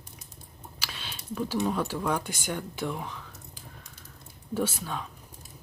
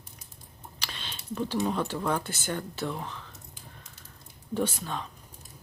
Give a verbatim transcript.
Будемо готуватися до, до сна.